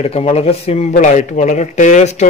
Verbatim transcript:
എടുക്കാം. വളരെ സിമ്പിൾ ആയിട്ട് വളരെ ടേസ്റ്റ്